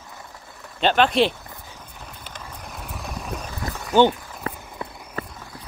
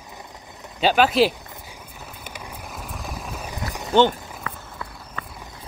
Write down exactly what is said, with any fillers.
Get back here. Whoa.